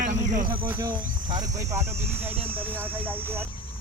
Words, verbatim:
તમે જોઈ શકો છો ભારતભાઈ પાટો પેલી સાઈડે અને તમે આ સાઈડ આવી ગયા.